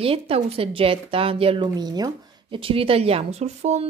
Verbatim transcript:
Maglietta usa e getta di alluminio e ci ritagliamo sul fondo